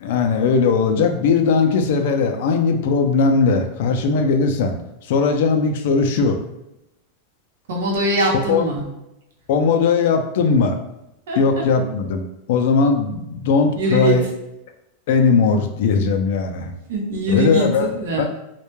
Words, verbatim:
Yani öyle olacak. Bir dahaki sefere aynı problemle karşıma gelirsen soracağım ilk soru şu. Komodoyu yaptın O, mı? o modeli yaptın mı? Yok, yapmadım. O zaman don't Yürü cry git. anymore diyeceğim yani. Yürü Öyle git. ya ben, ben, Ya.